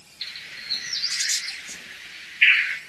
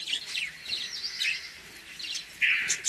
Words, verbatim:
(no speech)